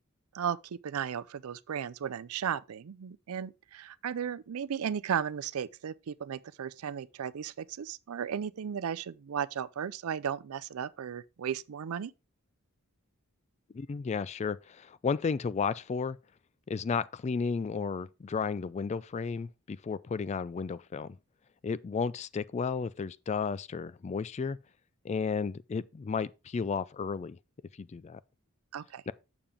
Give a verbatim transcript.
I'll keep an eye out for those brands when I'm shopping. And are there maybe any common mistakes that people make the first time they try these fixes, or anything that I should watch out for so I don't mess it up or waste more money? Mhm, yeah, sure. One thing to watch for is not cleaning or drying the window frame before putting on window film. It won't stick well if there's dust or moisture, and it might peel off early if you do that. Okay.